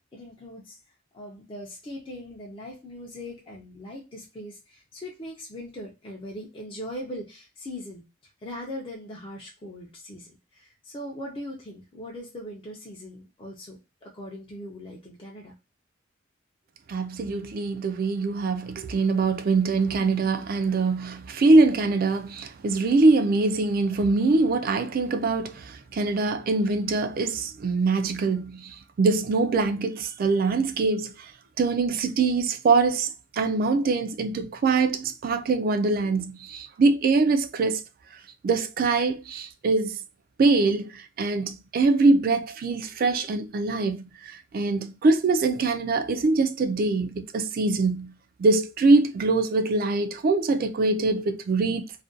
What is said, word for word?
It includes um, the skating, then live music, and light displays. So it makes winter a very enjoyable season rather than the harsh cold season. So, what do you think? What is the winter season also, according to you, like in Canada? Absolutely, the way you have explained about winter in Canada and the feel in Canada is really amazing. And for me, what I think about Canada in winter is magical. The snow blankets, the landscapes, turning cities, forests, and mountains into quiet, sparkling wonderlands. The air is crisp, the sky is pale, and every breath feels fresh and alive. And Christmas in Canada isn't just a day, it's a season. The street glows with light, homes are decorated with wreaths,